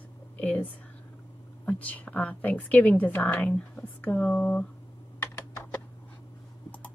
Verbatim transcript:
is a uh, Thanksgiving design. Let's go